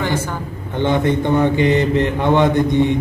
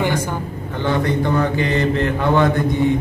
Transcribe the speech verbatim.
अल्लाह ताईं तव्हांखे बि आवाज़ जी